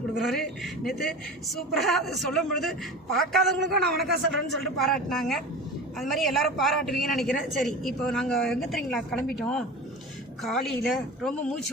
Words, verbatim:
கொடுக்குறாரு. நேற்று சூப்பராக அதை சொல்லும் பொழுது பார்க்காதவங்களுக்கும் நான் வணக்கம் சொல்கிறேன்னு சொல்லிட்டு பாராட்டினாங்க. அது மாதிரி எல்லோரும் பாராட்டுவீங்கன்னு நினைக்கிறேன். சரி, இப்போ நாங்கள் எங்கே தெரியுங்களா கிளம்பிட்டோம். காலையில் ரொம்ப மூச்சு